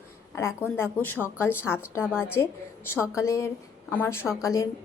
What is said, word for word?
আর এখন দেখো সকাল সাতটা বাজে। সকালের আমার সকালের